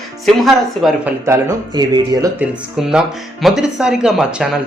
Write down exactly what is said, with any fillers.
సింహరాశి వారి ఫలితాలను ఈ వీడియోలో తెలుసుకుందాం. మొదటిసారిగా మా ఛానల్